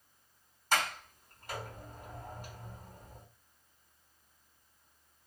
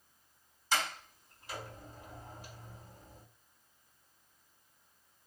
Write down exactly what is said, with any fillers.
(no speech)